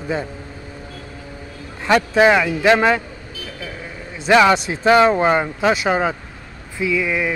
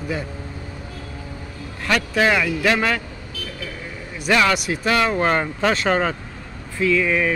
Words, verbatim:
ذات، حتى عندما ذاع صيتها وانتشرت في